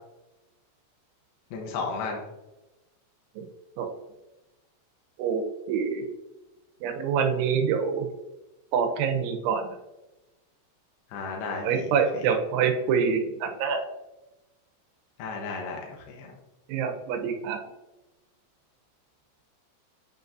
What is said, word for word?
หนึ่งสองมันโอเคงั้นวันนี้เดี๋ยวพอแค่นี้ก่อนอ่าได้ไว้ค่อยเดี๋ยวค่อยคุยอันหน้าได้ได้ได้โอเคครับสวัสดีครับ